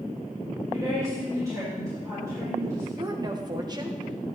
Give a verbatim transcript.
You very soon determined upon turning. You have no fortune.